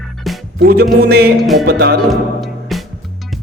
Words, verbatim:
പൂജ്യം മൂന്ന് മുപ്പത്തി ആറ്